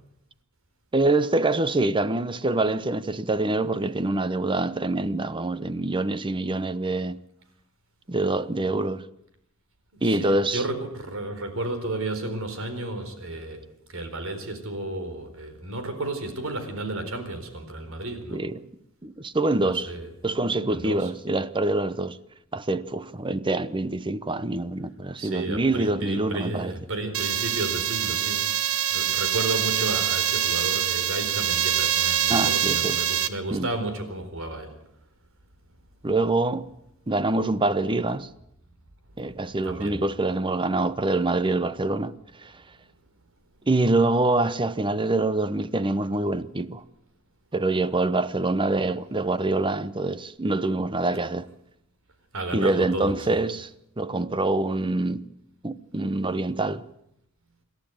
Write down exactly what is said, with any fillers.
En este caso sí, también es que el Valencia necesita dinero porque tiene una deuda tremenda, vamos, de millones y millones de, de, do- de euros. Y Sí, yo entonces, recu- re- recuerdo todavía hace unos años eh, que el Valencia estuvo, eh, no recuerdo si estuvo en la final de la Champions contra el Madrid, ¿no? sí, estuvo en No sé, dos, dos en dos. consecutivas y las perdió las dos hace puf, veinte años, veinticinco años, una cosa así, Sí, dos a mil y pri- dos mil pri- uno me pri- parece. pri- principios de siglo, sí. Recuerdo mucho a, a este jugador, eh, Gaisca Mendieta, me, Ah, sí, me- me- me eso. gus- me Mm. gustaba mucho cómo jugaba él. Luego ganamos un par de ligas, eh, casi los También. únicos que las hemos ganado, aparte del Madrid y el Barcelona. Y luego, hacia finales de los dos mil teníamos muy buen equipo, pero llegó el Barcelona de, de Guardiola, entonces no tuvimos nada que hacer. A Y desde ganarlo todo, sí. entonces lo compró un, un oriental